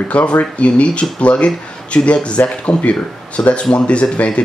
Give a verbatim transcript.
recover it, you need to plug it to the exact computer. So that's one disadvantage